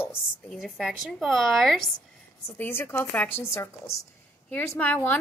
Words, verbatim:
These are fraction bars, so these are called fraction circles. Here's my one